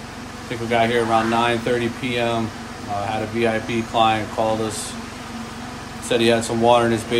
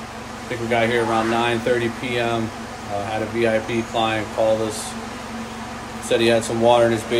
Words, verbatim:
I think we got here around nine thirty p m Uh, had a V I P client called us, said he had some water in his basement.